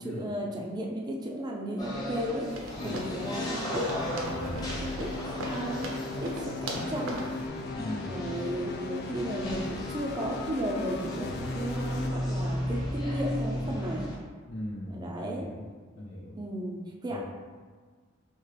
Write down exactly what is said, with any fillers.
chữa, uh, trải nghiệm những cái chữa lành như kêu ấy, thì là trong khi là mình chưa có nhiều người cái kinh nghiệm trong phần này. Đấy. Ừ. Thì